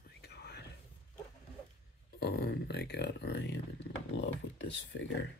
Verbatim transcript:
Oh my god, I am in love with this figure.